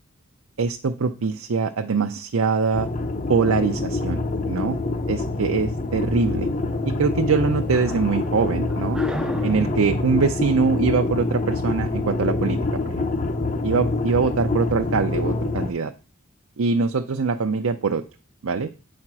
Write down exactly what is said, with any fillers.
Esto propicia a demasiada polarización, ¿no? Es que es terrible. Y creo que yo lo noté desde muy joven, ¿no? En el que un vecino iba por otra persona en cuanto a la política, por ejemplo. Iba, iba a votar por otro alcalde u otro candidato. Y nosotros en la familia por otro, ¿vale?